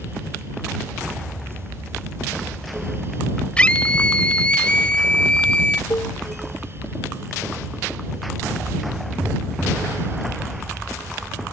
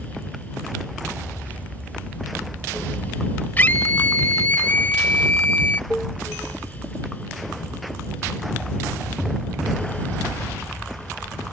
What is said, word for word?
(no speech)